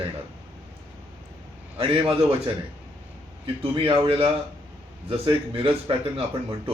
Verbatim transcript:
आणि हे माझं वचन आहे की तुम्ही यावेळेला जसं एक मिरज पॅटर्न आपण म्हणतो